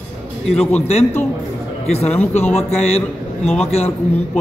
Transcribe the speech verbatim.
Y lo contento que sabemos que no va a caer, no va a quedar como un